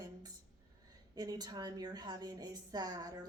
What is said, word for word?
Anytime you're having a sad or